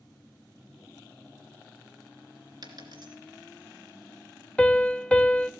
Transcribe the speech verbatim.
(no speech)